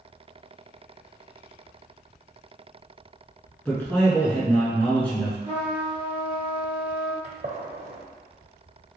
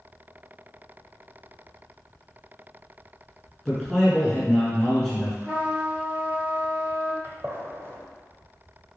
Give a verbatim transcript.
But Pliable had not knowledge enough